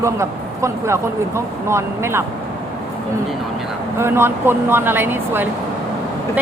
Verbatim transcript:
รวมกับคนเผื่อคนอื่นเขานอนไม่หลับผมไม่ได้นอนไม่หลับเออนอนกลนนอนอะไรนี่สวยเลย